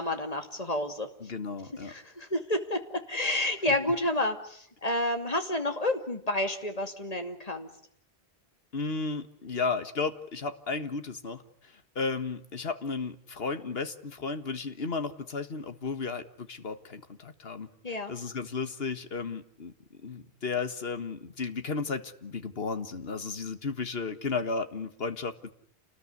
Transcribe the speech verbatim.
Mama danach zu Hause. Genau, ja. Ja gut, hör mal, ähm, hast du denn noch irgend 'n Beispiel, was du nennen kannst? Hm, ja, ich glaube, ich habe ein gutes noch. Ähm, ich habe 'nen Freund 'n besten Freund, würde ich ihn immer noch bezeichnen, obwohl wir halt wirklich überhaupt keinen Kontakt haben. Ja. Das ist ganz lustig. Ähm, hm, hm, der ist, ähm die wir kennen uns seit wir geboren sind. Das ist diese typische Kindergartenfreundschaft